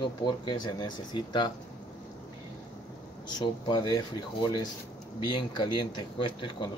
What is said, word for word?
porque se necesita sopa de frijoles bien caliente. Esto es cuando